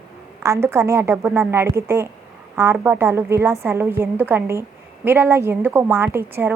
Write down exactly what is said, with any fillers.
అందుకని ఆ డబ్బు నన్ను అడిగితే ఆర్భాటాలు విలాసాలు ఎందుకండి? మీరు అలా ఎందుకో మాట ఇచ్చారు?